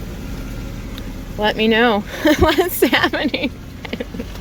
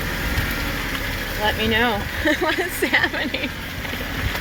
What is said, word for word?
let me know what's happening.